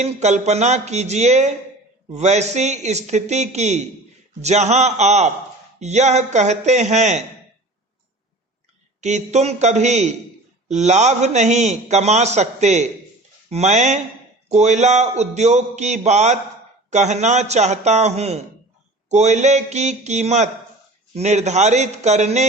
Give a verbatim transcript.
कल्पना कीजिए वैसी स्थिति की जहां आप यह कहते हैं कि तुम कभी लाभ नहीं कमा सकते। मैं कोयला उद्योग की बात कहना चाहता हूं। कोयले की कीमत निर्धारित करने